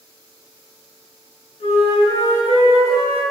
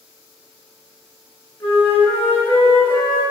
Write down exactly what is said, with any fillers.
(no speech)